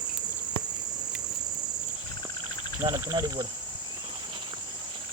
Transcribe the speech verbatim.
பின்னாடி போடு.